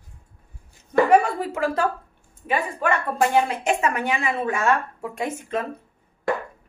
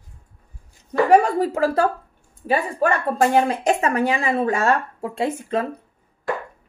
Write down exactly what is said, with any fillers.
Nos vemos muy pronto. Gracias por acompañarme esta mañana nublada, porque hay ciclón.